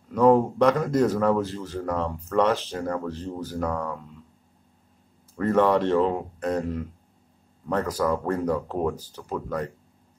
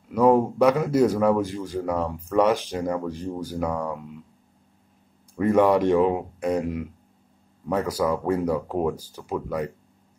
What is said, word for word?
No, back in the days when I was using um, Flash and I was using um, Real Audio and Microsoft Windows codes to put like